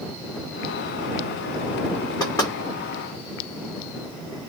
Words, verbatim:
(no speech)